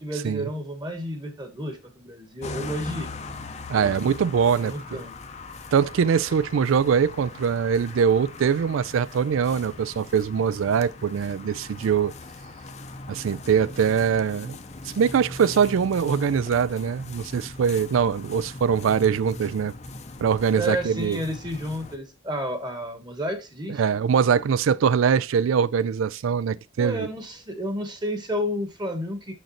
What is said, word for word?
De Brasileirão, eu vou mais de Libertadores contra o Brasil. Eu gosto de... Ah, é muito bom, né? Tanto que nesse último jogo aí contra a L D U teve uma certa união, né? O pessoal fez um mosaico, né? Decidiu, assim, ter até... Se bem que eu acho que foi só de uma organizada, né? Não sei se foi... Não, ou se foram várias juntas, né? Pra organizar é, aquele... sim, eles se juntam. Eles... Ah, a mosaico se diz? É, o mosaico no setor leste ali, a organização, né? Que teve... É, eu, não sei, eu não sei se é o Flamengo que